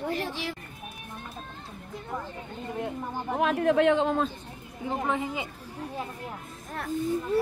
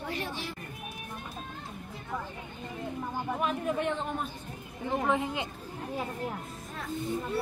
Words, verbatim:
Mama, nanti udah bayar kat mama lima puluh ringgit.